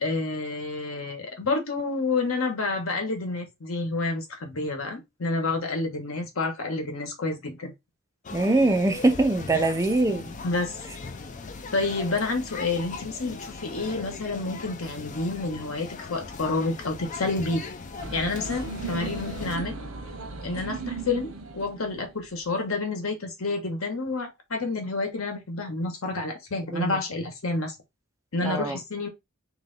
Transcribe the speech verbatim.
آآ برضه إن أنا ب باقلِّد الناس، دي هواية مستخبية بقى، إن أنا باقعد أقلِّد الناس، باعرف أقلِّد الناس كويس جدًا. إمم، ده لذيذ. بس. طيب أنا عندي سؤال، أنتِ مثلًا بتشوفي إيه مثلًا ممكن تعمليه من هواياتِك في وقت فراغِك أو تتسلّي بيه؟ يعني أنا مثلًا تمارين ممكن أعمل إن أنا أفتح فيلم وأفضل آكل فشار، ده بالنسبة لي تسلية جدًا وحاجة من الهوايات اللي أنا باحبها، إن أنا أتفرّج على أفلام، أنا إمم. باعشق الأفلام مثلًا، إن أنا أروح آه. السينما